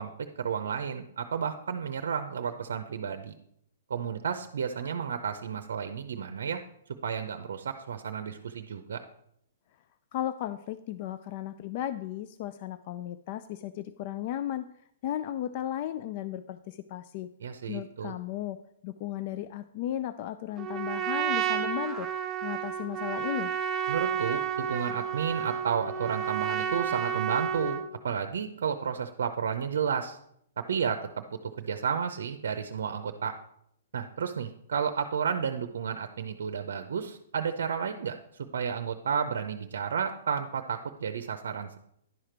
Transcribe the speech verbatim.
konflik ke ruang lain atau bahkan menyerang lewat pesan pribadi. Komunitas biasanya mengatasi masalah ini gimana ya, supaya nggak merusak suasana diskusi juga? Kalau konflik dibawa ke ranah pribadi, suasana komunitas bisa jadi kurang nyaman dan anggota lain enggan berpartisipasi. Ya sih, Menurut itu. kamu, dukungan dari admin atau aturan tambahan bisa membantu mengatasi masalah ini? Menurutku, dukungan admin atau aturan tambahan itu sangat membantu, apalagi kalau proses pelaporannya jelas. Tapi ya tetap butuh kerjasama sih dari semua anggota. Nah, terus nih, kalau aturan dan dukungan admin itu udah bagus, ada cara lain nggak supaya anggota berani bicara tanpa takut jadi sasaran?